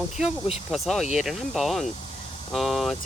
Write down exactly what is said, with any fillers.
키워보고 싶어서 얘를 한번 어